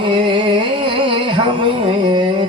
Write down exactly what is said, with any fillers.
हमें